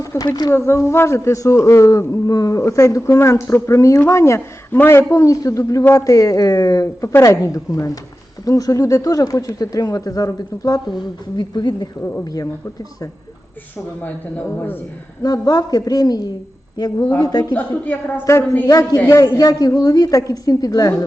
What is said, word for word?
Хотіла зауважити, що оцей документ про преміювання має повністю дублювати попередній документ. Тому що люди теж хочуть отримувати заробітну плату у відповідних об'ємах. От і все. Що ви маєте на увазі? Надбавки, премії, як голові, а так тут, і всім. А тут якраз так, як, як, як і голові, так і всім підлеглим.